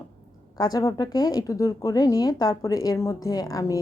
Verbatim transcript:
কাঁচা ভাবটাকে একটু দূর করে নিয়ে তারপরে এর মধ্যে আমি